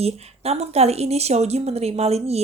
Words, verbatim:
Namun kali ini Xiaoji menerima Lin Yi